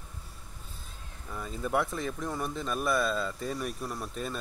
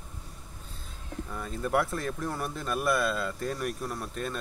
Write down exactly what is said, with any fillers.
இந்த பாக்ஸில் எப்படியும் ஒன்று வந்து நல்ல தேன் வைக்கும். நம்ம தேன்